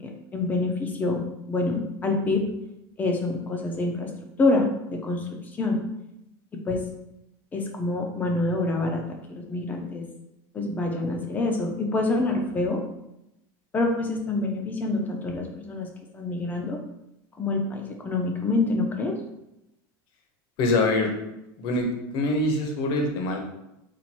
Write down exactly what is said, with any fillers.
en beneficio, bueno, al P I B, eh, son cosas de infraestructura, de construcción, y pues es como mano de obra barata que los migrantes pues vayan a hacer eso. Y puede sonar feo, pero pues están beneficiando tanto a las personas que están migrando como al país económicamente, ¿no crees? Pues a ver, bueno, ¿qué me dices sobre el tema